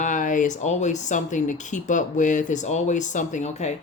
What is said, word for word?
It's always something to keep up with. It's always something, okay,